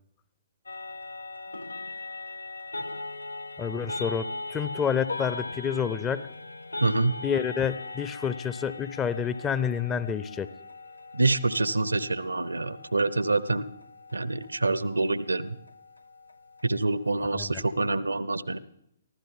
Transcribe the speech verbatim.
Öbür soru. Tüm tuvaletlerde priz olacak. Hı hı. Diğeri de diş fırçası üç ayda bir kendiliğinden değişecek. Diş fırçasını seçerim abi ya. Tuvalete zaten yani şarjım dolu giderim. Priz olup olmaması da çok önemli olmaz benim.